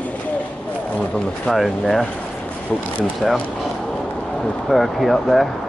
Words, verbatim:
I was on the phone there, talking to himself. There's Perky up there.